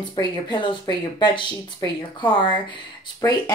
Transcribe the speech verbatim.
Spray your pillows, spray your bed sheets, spray your car, spray